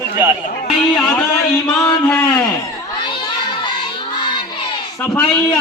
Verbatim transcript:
आधा ईमान है, सफाई